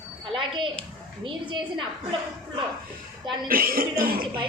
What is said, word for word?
అలాగే మీరు చేసిన అప్పుల కుప్పులో దాని నుంచి నుంచి బయట